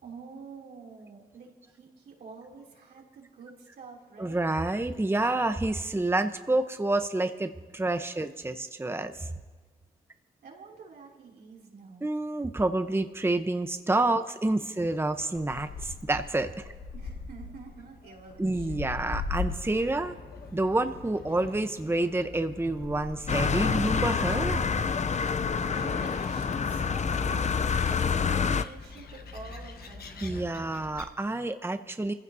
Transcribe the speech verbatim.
Oh, like he, he always had the good stuff, right? Right? Yeah, his lunchbox was like a treasure chest to us. I wonder where he is now. Mm, probably trading stocks instead of snacks. That's it. Evolution. Yeah, and Sarah, the one who always raided everyone's head. Do you remember her? Yes, she was like a relationship all of a sudden. Yeah, I actually